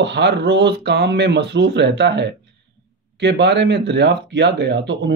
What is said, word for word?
हर रोज़ काम में मसरूफ़ रहता है के बारे में दरियाफ्त किया गया तो